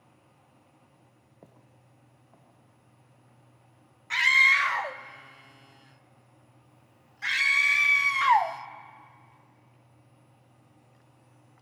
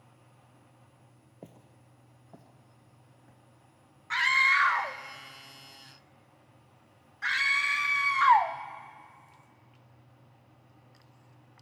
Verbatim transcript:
(no speech)